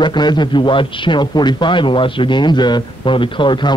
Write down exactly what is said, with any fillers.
recognize them if you watch Channel forty-five and watch their games. Uh, one of the color commentators